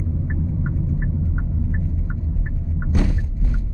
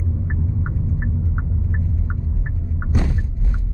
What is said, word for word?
(no speech)